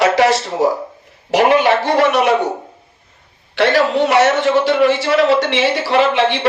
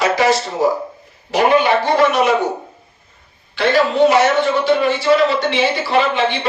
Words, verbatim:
आटाच हुआ भल लगू बा न लगू कहीं मु मायार जगत रही मत निहाती खराब लगी।